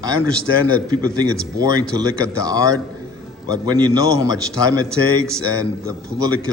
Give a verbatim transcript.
I understand that people think it's boring to look at the art, but when you know how much time it takes and the political